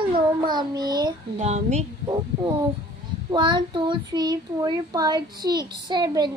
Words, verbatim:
Hello, Mommy. Dami. Oo. One, two, three, four, five, six, seven,